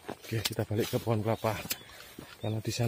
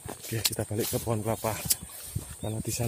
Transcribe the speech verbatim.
Oke, kita balik ke pohon kelapa karena di sana